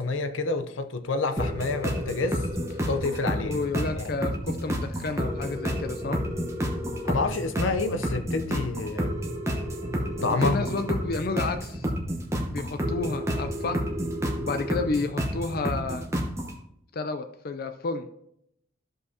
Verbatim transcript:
صينيه كده وتحط وتولع فحمايه على البوتاجاز وتقعد تقفل عليه، ويقول لك كفته مدخنه او حاجه زي كده صح؟ ما اعرفش اسمها ايه بس بتدي طعمها. في ناس برضه بيعملوا العكس، بيحطوها على الفحم وبعد كده بيحطوها بتاع دوت في الفرن